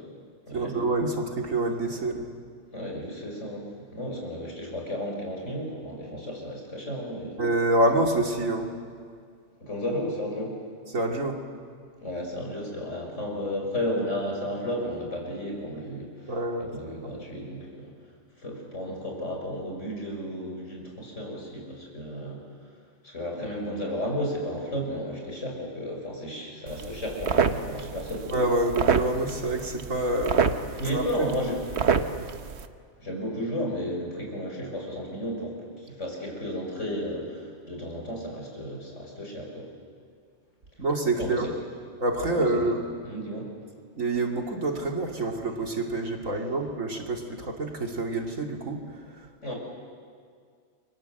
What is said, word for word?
Qui rentre devant avec son triplé au L D C. Ouais, c'est ça. Non, parce qu'on avait acheté, je crois, quarante millions. Pour un défenseur, ça reste très cher. Hein. Et Ramos aussi. Hein. Gonzalo ou Sergio? Sergio. Ouais, Sergio, c'est vrai. Après, on, après, on a, c'est un flop, on ne peut pas payer pour lui. Ouais. Pour gratuit. Donc, flop pour encore par rapport au budget, au budget de transfert aussi. Parce que, parce que après, même Gonzalo Ramos, c'est pas un flop, mais on a acheté cher. Donc, enfin, c'est, ça reste cher pour un super. Ouais, ouais, Gonzalo Ramos, c'est vrai que c'est pas. C'est un non, moi, j'aime beaucoup le joueur, mais le prix qu'on a acheté, je crois, soixante millions pour qu'il fasse quelques entrées de temps en temps, ça reste, ça reste cher. Quoi. Non, c'est clair. Après, il euh, y, y a beaucoup d'entraîneurs qui ont flop aussi au P S G, par exemple. Je sais pas si tu te rappelles, Christophe Galtier, du coup. Non.